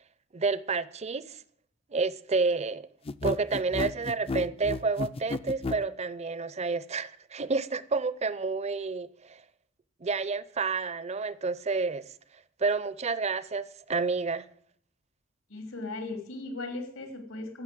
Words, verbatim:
del parchís, este, porque también a veces de repente juego Tetris, pero también, o sea, ya está, ya está como que muy, ya, ya enfada, ¿no? Entonces, pero muchas gracias, amiga. Eso, Dale, sí, igual es eso, puedes